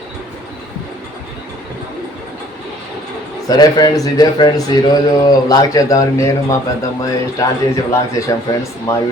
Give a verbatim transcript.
సరే ఫ్రెండ్స్, ఇదే ఫ్రెండ్స్ ఈరోజు వ్లాగ్ చేద్దామని నేను మా పెద్దమ్మాయి స్టార్ట్ చేసి వ్లాగ్ చేసాం ఫ్రెండ్స్. మా